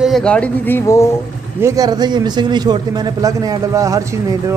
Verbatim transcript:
ये गाड़ी नहीं थी, वो ये कह रहा था ये मिसिंग नहीं छोड़ती, मैंने प्लग नहीं डलवाया, हर चीज़ नहीं डलवाया।